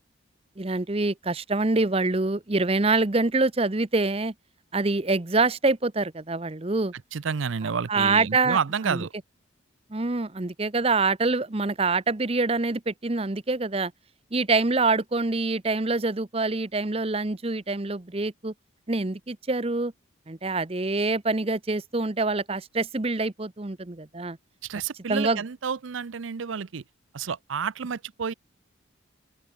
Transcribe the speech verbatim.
ఇలాంటివి కష్టమండి. వాళ్ళు ఇరవై నాలుగు గంటలు చదివితే అది ఎగ్జాస్ట్ అయిపోతారు కదా! వాళ్ళు. ఖచ్చితంగానండి. వాళ్ళకి ఆట ఇంకేం అర్థం కాదు. అందుకే హ్మ్. అందుకే కదా! ఆటలు మనకు ఆట పీరియడ్ అనేది పెట్టింది అందుకే కదా! ఈ టైంలో ఆడుకోండి, ఈ టైంలో చదువుకోవాలి, ఈ టైంలో లంచు, ఈ టైంలో బ్రేకు అని ఎందుకిచ్చారు? అంటే అదే పనిగా చేస్తూ ఉంటే వాళ్ళకి ఆ స్ట్రెస్ బిల్డ్ అయిపోతూ ఉంటుంది గదా! స్ట్రెస్ ఖచ్చితంగా పిల్లలకి ఎంత అవుతుందంటేనండి వాళ్ళకి అసలు ఆటలు మర్చిపోయి